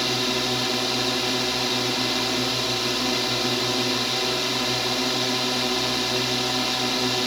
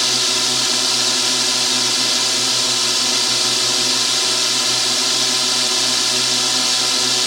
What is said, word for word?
(no speech)